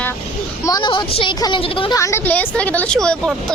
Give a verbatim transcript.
মনে হচ্ছে এখানে যদি কোনো ঠান্ডা প্লেস থাকে তাহলে শুয়ে পড়তো।